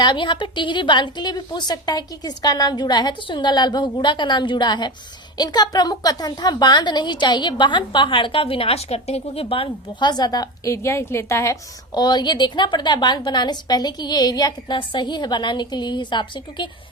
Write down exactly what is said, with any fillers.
अब यहाँ पे टिहरी बांध के लिए भी पूछ सकता है कि किसका नाम जुड़ा है, तो सुंदरलाल बहुगुणा का नाम जुड़ा है। इनका प्रमुख कथन था बांध नहीं चाहिए, बांध पहाड़ का विनाश करते हैं, क्योंकि बांध बहुत ज्यादा एरिया लेता है और ये देखना पड़ता है बांध बनाने से पहले कि ये एरिया कितना सही है बनाने के लिए हिसाब से, क्योंकि